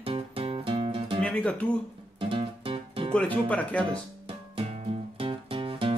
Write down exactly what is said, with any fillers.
minha amiga Tu, do Coletivo Paraquedas.